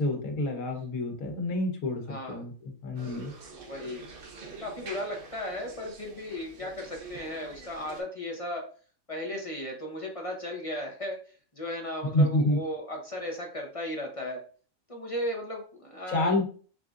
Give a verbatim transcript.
होता है, एक लगाव भी होता है, तो नहीं छोड़ सकते हाँ, उनको। हाँ जी। वही। काफ़ी बुरा लगता है पर फिर भी क्या कर सकते हैं, उसका आदत ही ऐसा पहले से ही है, तो मुझे पता चल गया है, जो है ना मतलब वो अक्सर ऐसा करता ही रहता है। तो मुझे मतलब अ चाल